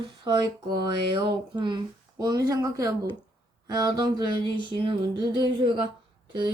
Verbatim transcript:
설 거예요. 곰, 곰이 생각해보야 하던 빌리 씨는 문드들의 소리가